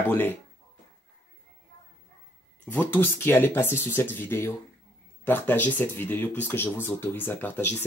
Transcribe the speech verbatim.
abonnés. Vous tous qui allez passer sur cette vidéo, partagez cette vidéo puisque je vous autorise à partager cette